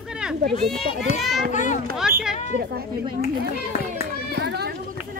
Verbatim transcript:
Baru jumpa adik. Gerak kaki.